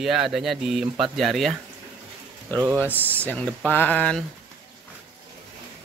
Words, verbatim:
Dia adanya di empat jari ya. Terus yang depan